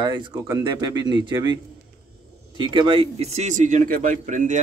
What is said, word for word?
इसको कंधे पे भी नीचे भी। ठीक है भाई, इसी सीजन के भाई परिंदे